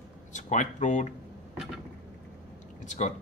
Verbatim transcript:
It's quite broad. It's got